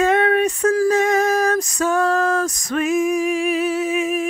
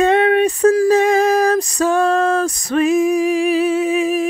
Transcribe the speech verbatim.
There is a name so sweet.